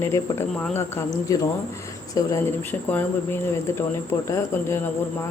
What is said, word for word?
நிறைய போட்டால் மாங்காய் கரைஞ்சிரும். சரி ஒரு அஞ்சு நிமிஷம் குழம்பு மீன் வெந்துட்டோடனே போட்டால் கொஞ்சம் நம்ம ஒரு மாங்காய்